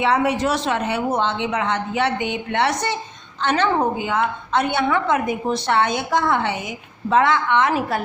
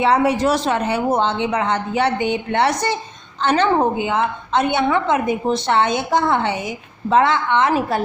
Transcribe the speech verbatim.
या में जो स्वर है वो आगे बढ़ा दिया, दे प्लस अनम हो गया। और यहाँ पर देखो सा ये कहा है, बड़ा आ निकल